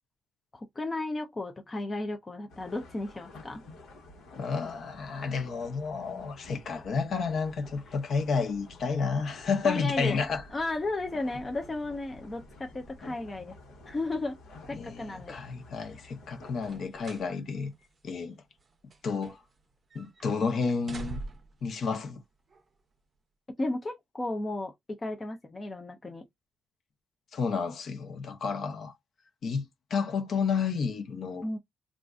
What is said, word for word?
国内旅行と海外旅行だったらどっちにしますか？うーん、でももう、せっかくだからなんかちょっと海外行きたいな、みたい海外で。な。まあ、そうですよね。私もね、どっちかっていうと海外です。せっかくなねえ、んで。海外、せっかくなんで海外で、えーっと、どの辺にします？えでも結構もう行かれてますよね、いろんな国。そうなんすよ。だから、行ったことないのうん。